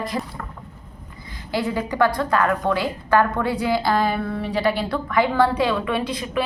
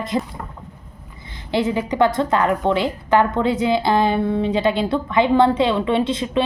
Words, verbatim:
এই যে দেখতে পাচ্ছ, তারপরে তারপরে যে যেটা কিন্তু ফাইভ মান্থে টোয়েন্টি